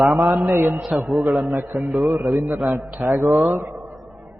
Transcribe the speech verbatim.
ಸಾಮಾನ್ಯ ಎಂಥ ಹೂಗಳನ್ನು ಕಂಡು ರವೀಂದ್ರನಾಥ್ ಟ್ಯಾಗೋರ್